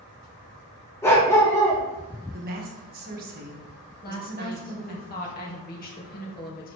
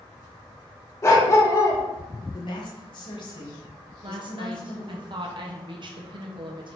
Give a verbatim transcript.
The Masked Sorcery. The Last night, I masked thought I had reached the pinnacle of